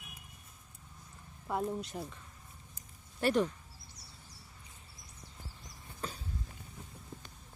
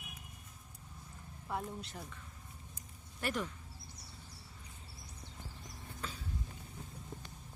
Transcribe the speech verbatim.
পালং শাক, তাই তো?